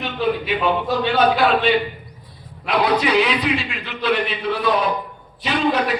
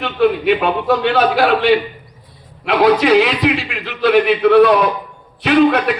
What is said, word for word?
ఈ ప్రభుత్వం మీద అధికారం లేదు. నాకు వచ్చే ఏసీడీపీ నిధులతో ఏదైతే ఉన్నదో చెరువు కట్ట